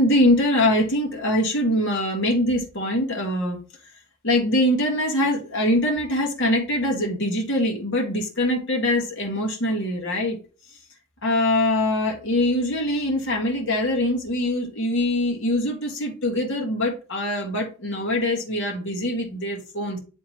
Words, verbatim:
The inter I think I should uh, make this point, uh, like the internet has uh, internet has connected us digitally but disconnected us emotionally, right? Uh, usually in family gatherings we use we used to sit together, but uh, but nowadays we are busy with their phones.